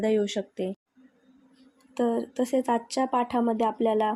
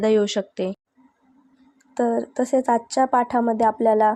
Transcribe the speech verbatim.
येऊ शकते. तर तसेच आजच्या पाठामध्ये आपल्याला